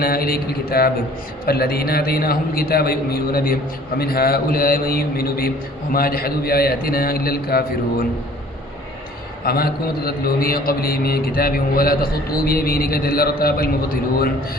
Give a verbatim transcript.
إليك الكتاب فالذين آتيناهم الكتاب يؤمنون به ومن هؤلاء من يؤمن به وما جحدوا بآياتنا إلا الكافرون وما كنت تتلو من قبله من كتاب ولا تخطوا بيمينك إذا لارتاب المبطلون